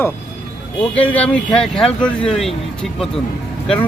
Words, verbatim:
ওকে আমি খেয়াল করে ঠিক মতন, কারণ